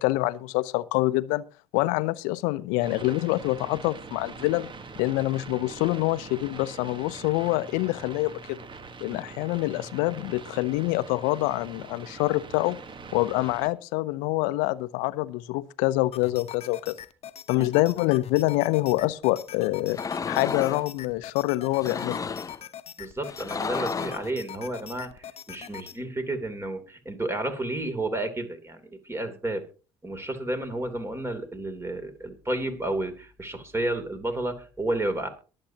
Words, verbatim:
بتتكلم عليه مسلسل قوي جدا. وانا عن نفسي اصلا يعني اغلبيه الوقت بتعاطف مع الفيلن، لان انا مش ببص له ان هو الشرير بس، انا ببص هو ايه اللي خلاه يبقى كده. لان احيانا الاسباب بتخليني اتغاضى عن عن الشر بتاعه، وابقى معاه بسبب ان هو لا ده اتعرض لظروف كذا وكذا وكذا وكذا. فمش دايما الفيلن يعني هو اسوأ آه، حاجه رغم الشر اللي هو بيعمله. بالظبط، انا ده اللي بتفق عليه، ان هو يا جماعه مش مش دي الفكره، انه انتوا اعرفوا ليه هو بقى كده، يعني في اسباب. ومش شرط دايما هو زي ما قلنا ال- ال- ال- الطيب او الشخصيه البطله هو اللي يبقى